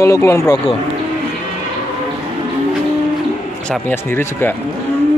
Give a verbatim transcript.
Solo Kulon Progo. Sapinya sendiri juga